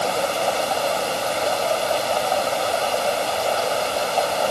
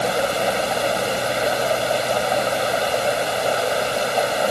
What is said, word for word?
(no speech)